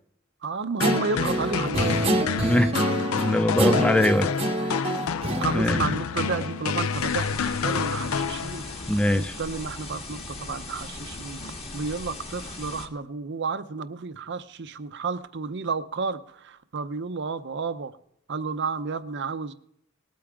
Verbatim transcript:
اه ما هم يضغط عليهم لو ضغط عليه بقى. خلاص مع ماشي النقطة دي اديك لغاية ما بدأت تتكلم محششين. ماشي استني ما احنا بقى في نقطة طبعا محششين. بيقول لك طفل راح لابوه وهو عارف ان ابوه بيتحشش وحالته نيلة وكرب، فبيقول له ابا ابا، قال له نعم يا ابني عاوز